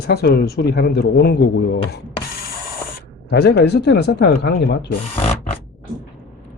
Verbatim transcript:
사설 수리하는 대로 오는 거고요. 자재가 있을 때는 센터에 가는 게 맞죠.